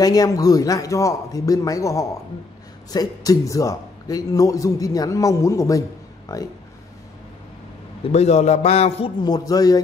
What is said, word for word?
Anh em gửi lại cho họ thì bên máy của họ sẽ chỉnh sửa cái nội dung tin nhắn mong muốn của mình. Đấy. Thì bây giờ là ba phút một giây anh